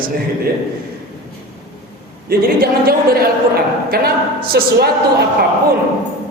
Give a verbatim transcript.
gitu ya. Ya, jadi jangan jauh dari Al-Quran, karena sesuatu apapun